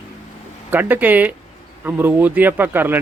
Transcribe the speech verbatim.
ਕੱਢ ਕੇ ਅਮਰੂਦ ਦੀ ਆਪਾਂ ਕਰ ਲੈਣੀ